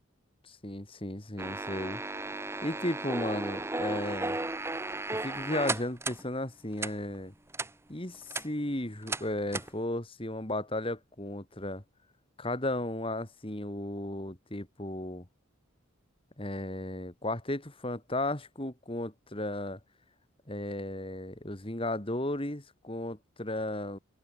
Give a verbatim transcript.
Sim, sim, sim, sei. E tipo, mano, é, eu fico viajando pensando assim, é, e se ju- é, fosse uma batalha contra cada um, assim, o tipo, é, Quarteto Fantástico contra é, os Vingadores, contra